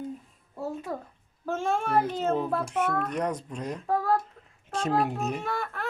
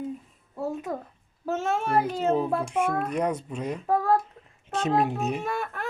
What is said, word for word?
Oldu. Bana mı evet, alayım oldu. Baba? Şimdi yaz buraya. Baba, baba kimin diye.